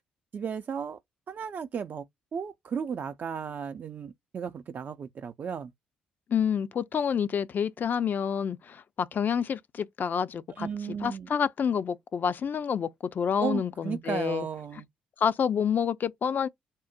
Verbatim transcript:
집에서 편안하게 먹고 그러고 나가는 제가 그렇게 나가고 있더라고요. 음 보통은 이제 데이트하면 막 경양식집 가 가지고 같이 음. 파스타 같은 거 먹고 맛있는 거 먹고 어 돌아오는 건데 그니까요. 가서 못 먹을 게 뻔한